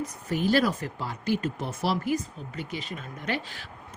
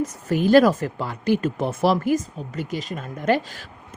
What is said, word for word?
failure of a party to perform his obligation under a